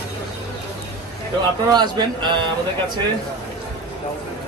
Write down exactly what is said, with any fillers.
তো আপনারা আসবেন আমাদের কাছে।